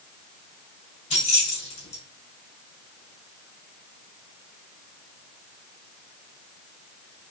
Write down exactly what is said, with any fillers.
(no speech)